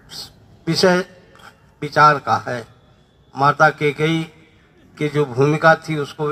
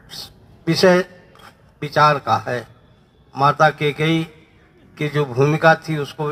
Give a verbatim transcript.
विषय विचार का है। माता कैकेयी की जो भूमिका थी उसको